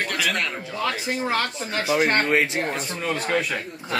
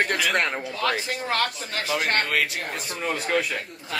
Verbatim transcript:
Boxing Rock, the next chapter. It's from Nova Scotia.